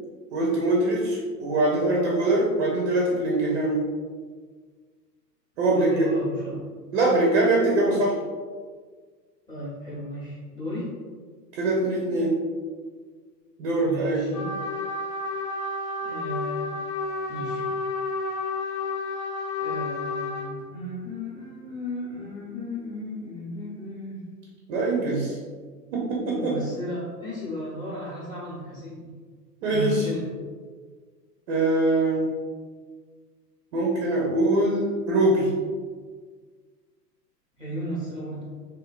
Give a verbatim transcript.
قلت مودريتش وبعد كده جولر وبعدين طلعت بلينجهام. هو بلينجهام. لا بلينجهام يا ابني إجابة صح. طيب حلو ماشي دوري. كده اتنين اتنين. دورك أيوة. ماشي. آه ماشي. آه لا انجز. ممثلة ماشي بدور على حاجة صعبة انت كاسبني. ماشي. ممثلة. آه ممكن أقول روبي. هي دي ممثلة برضه.